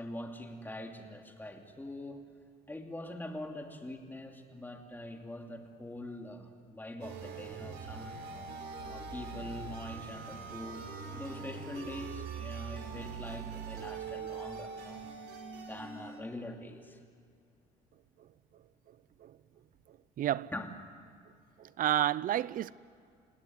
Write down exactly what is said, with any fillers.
while watching kites in the sky. So it wasn't about that sweetness, but uh, it was that whole uh, vibe of the day. You know, some uh, people, noise, and the food. Those festival days, you know, it felt like they lasted longer, you know, than uh, regular days. Yep. And like is